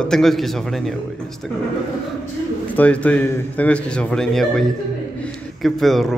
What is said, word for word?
Tengo esquizofrenia, güey. Tengo... Estoy, estoy... Tengo esquizofrenia, güey. ¿Qué pedo, Ru?